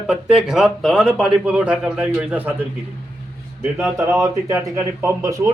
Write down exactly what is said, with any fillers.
प्रत्येक घरात नळानं पाणी पुरवठा करणारी योजना सादर केली. बिरनाळ तलावावरती त्या ठिकाणी पंप बसवून